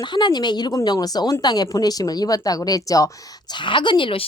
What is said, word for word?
하나님의 일곱 영으로서 온 땅에 보내심을 입었다고 그랬죠. 작은 일로